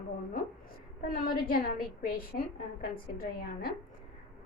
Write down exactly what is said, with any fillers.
പോകുന്നു. അപ്പം നമ്മളൊരു ജനറൽ ഇക്വേഷൻ കൺസിഡർ ചെയ്യാണ്.